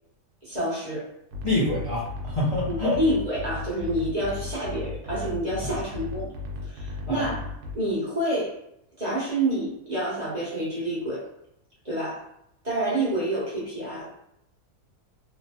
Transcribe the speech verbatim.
消失。厉鬼啊。嗯，厉鬼啊，就是你一定要去吓别人，而且你一定要吓成功。啊。那你会，假使你要想变成一只厉鬼，对吧？当然厉鬼也有 K P I。